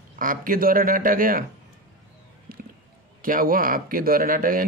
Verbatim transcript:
आपके द्वारा डांटा गया, क्या हुआ? आपके द्वारा डांटा गया